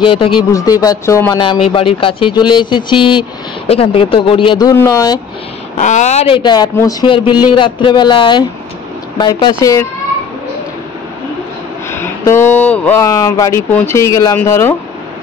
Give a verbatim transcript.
এই থেকে বুঝতেই পারছো মানে আমি বাড়ির কাছেই চলে এসেছি, এখান থেকে তো গড়িয়া দূর নয়। আর এটা অ্যাটমসফিয়ার বিল্ডিং রাত্রেবেলায় বাইপাসের। তো বাড়ি পৌঁছেই গেলাম ধরো।